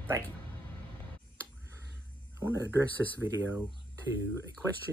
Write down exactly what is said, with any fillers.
Thank you. I want to address this video to a question